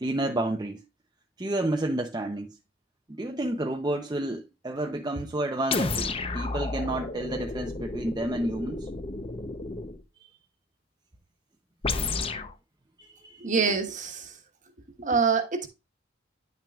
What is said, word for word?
cleaner boundaries, fewer misunderstandings. Do you think robots will ever become so advanced that people cannot tell the difference between them and humans? Yes. Uh, it's